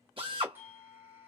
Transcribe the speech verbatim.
(no speech)